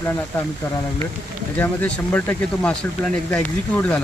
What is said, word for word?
Plan आता आम्ही करायला लागलो. त्याच्यामध्ये शंभर टक्के तो मास्टर प्लॅन एकदा एक्झिक्यूट झाला